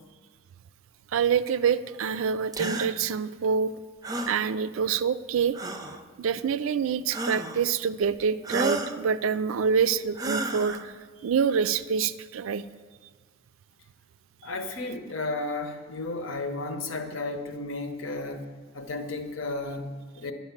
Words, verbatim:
A little bit. I have attempted some Poe and it was okay. Definitely needs practice to get it right, but I'm always looking for new recipes to try. I feel uh, you. I once uh, tried to make uh, authentic uh,